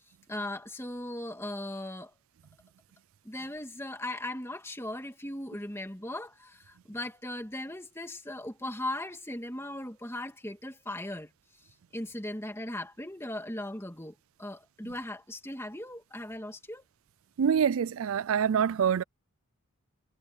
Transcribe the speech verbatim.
Uh, so uh, there was uh, I, I'm not sure if you remember, but uh, there was this uh, Upahar cinema or Upahar theater fire incident that had happened uh, long ago. Uh, do I have still have you? Have I lost you? Mm, yes, yes. Uh, I have not heard.